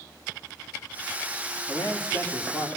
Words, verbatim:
The land stretches far.